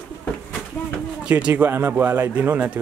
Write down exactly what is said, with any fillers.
केटीको आमा बुवालाई दिनु न त्यो